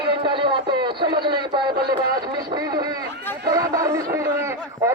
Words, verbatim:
चालू आते समझ नहीं पाए बल्लेबाज, मिसफील्ड हुई, लगातार मिसफील्ड हुई और